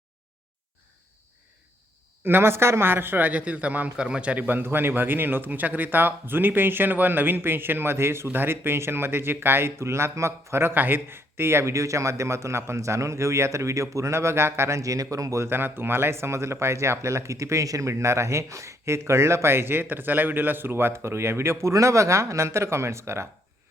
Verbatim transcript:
नमस्कार महाराष्ट्र राज्यातील तमाम कर्मचारी बंधू आणि भगिनींनो, तुमच्याकरिता जुनी पेन्शन व नवीन पेन्शनमध्ये सुधारित पेन्शनमध्ये जे काय तुलनात्मक फरक आहेत ते या व्हिडिओच्या माध्यमातून आपण जाणून घेऊया। तर व्हिडिओ पूर्ण बघा, कारण जेणेकरून बोलताना तुम्हालाही समजलं पाहिजे, आपल्याला किती पेन्शन मिळणार आहे हे कळलं पाहिजे। तर चला व्हिडिओला सुरुवात करूया। व्हिडिओ पूर्ण बघा, नंतर कमेंट्स करा।